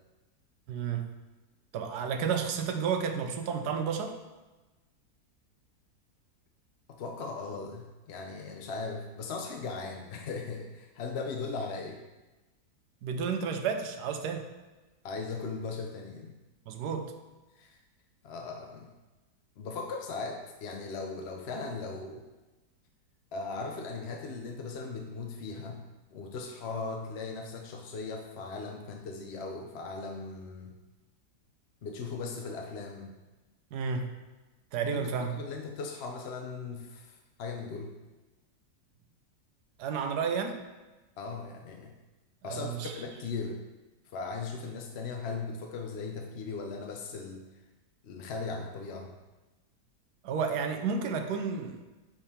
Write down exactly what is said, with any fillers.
امم. طب على كده شخصيتك جوه كانت مبسوطه من طعم البشر؟ اتوقع اه، يعني مش عارف، بس انا صحيح جعان. هل ده بيدل على ايه؟ بتقول انت ما شبعتش عاوز تاني. عايز اكل البشر تانيين. مظبوط. آه، بفكر ساعات يعني لو لو فعلا لو آه، عارف الانميات اللي انت مثلا بتموت فيها وتصحى تلاقي نفسك شخصية في عالم فانتزي او في عالم بتشوفه بس في الافلام. امم. تقريبا ممكن تجرب فاهم. ان انت تصحى مثلا في حاجة من دول. انا عن رايي انا اه يعني اصلا آه، بفكر فيها مش. كتير، فعايز اشوف الناس التانية هل بتفكر زي تفكيري ولا انا بس ال- اللي خارج عن الطبيعة. هو يعني ممكن اكون